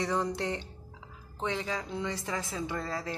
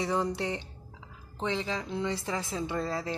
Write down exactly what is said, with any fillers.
donde cuelgan nuestras enredaderas.